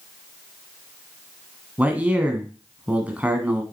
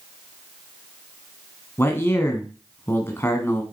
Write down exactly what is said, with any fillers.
What year? Hold the cardinal.